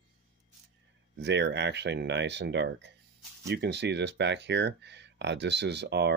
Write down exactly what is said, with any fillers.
they are actually nice and dark. You can see this back here. Uh, this is our